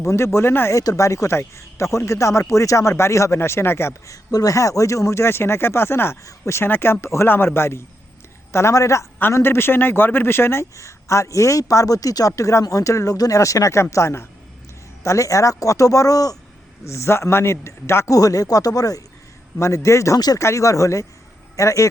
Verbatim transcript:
বন্ধু বলে না এই তোর বাড়ি কোথায়, তখন কিন্তু আমার পরিচয় আমার বাড়ি হবে না, সেনা ক্যাম্প বলবো, হ্যাঁ ওই যে অমুক জায়গায় সেনা ক্যাম্প আছে না, ওই সেনা ক্যাম্প হলো আমার বাড়ি। তাহলে আমার এটা আনন্দের বিষয় নয়, গর্বের বিষয় নয়। আর এই পার্বতী চট্টগ্রাম অঞ্চলের লোকজন এরা সেনা ক্যাম্প চায় না। তাহলে এরা কত বড় মানে ডাকু হলে, কত বড় মানে দেশ ধ্বংসের কারিগর হলে এরা